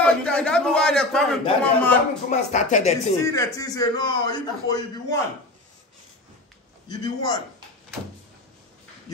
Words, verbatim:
That's why the Kwame Nkrumah started the thing. You see the thing say no, you before you be one. You be one.